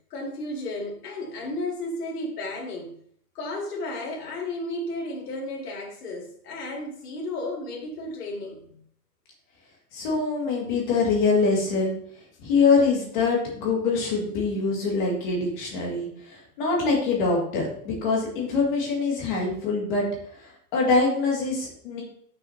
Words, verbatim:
confusion, and unnecessary panic caused by unlimited internet access and zero medical training. So maybe the real lesson here is that Google should be used like a dictionary, not like a doctor, because information is helpful, but a diagnosis